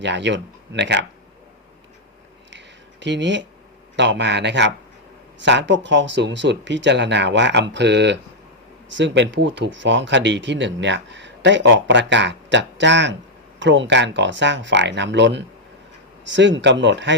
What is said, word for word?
ยายนนะครับทีนี้ต่อมานะครับศาลปกครองสูงสุดพิจารณาว่าอำเภอซึ่งเป็นผู้ถูกฟ้องคดีที่หนึ่งเนี่ยได้ออกประกาศจัดจ้างโครงการก่อสร้างฝ่ายน้ำล้นซึ่งกำหนดให้